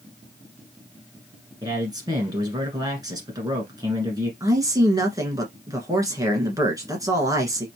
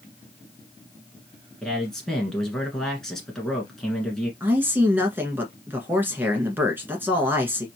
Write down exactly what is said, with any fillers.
It added spin to his vertical axis, but the rope came into view. I see nothing but the horsehair and the birch. That's all I see.